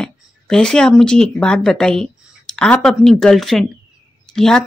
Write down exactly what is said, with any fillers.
वैसे आप मुझे एक बात बताइए, आप अपनी गर्लफ्रेंड या